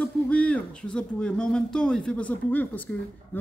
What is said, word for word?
Pour rire, je fais ça pour rire, mais en même temps, il fait pas ça pour rire parce que...